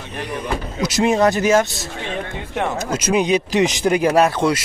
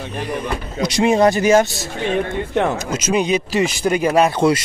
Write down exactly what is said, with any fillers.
uch ming qancha deyapsiz? uch ming yetti yuz. uch ming yetti yuz ishtiraga narx qo'yish